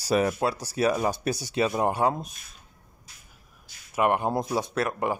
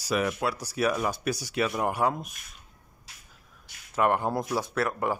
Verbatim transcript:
eh, puertas que ya, las piezas que ya trabajamos. Trabajamos las, las